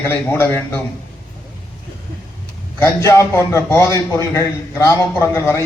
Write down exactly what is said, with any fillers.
மூட வேண்டும். கஞ்சா போன்ற போதைப் பொருள்கள் கிராமப்புறங்கள் வரை